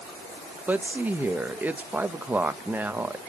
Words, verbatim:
But see here, it's five o'clock now.